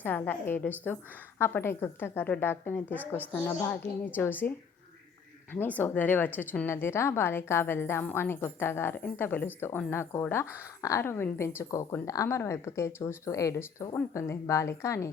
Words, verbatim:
చాలా ఏడుస్తూ అప్పటి గుప్తా గారు డాక్టర్ని తీసుకొస్తున్న భాగ్యని చూసి, నీ సోదరి వచ్చుచున్నదిరా బాలిక వెళ్దాము అని గుప్తా గారు ఎంత పిలుస్తూ ఉన్నా కూడా ఆరు వినిపించుకోకుండా అమర్ వైపుకే చూస్తూ ఏడుస్తూ ఉంటుంది. బాలిక నీ